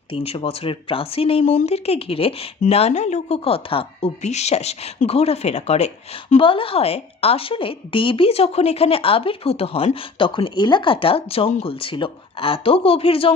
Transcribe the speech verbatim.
তিনশো বছরের প্রাচীন এই মন্দিরকে ঘিরে নানা লোককথা ও বিশ্বাস ঘোরাফেরা করে। বলা হয় আসলে দেবী যখন এখানে আবির্ভূত হন তখন এলাকাটা জঙ্গল ছিল, এত গভীর জঙ্গল